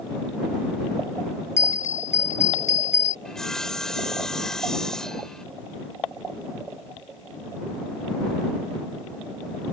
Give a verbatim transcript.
(no speech)